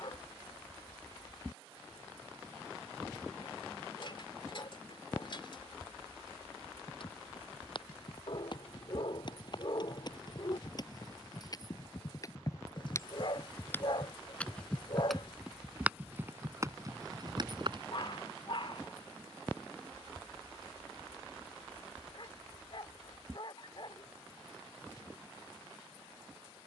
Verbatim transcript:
(no speech)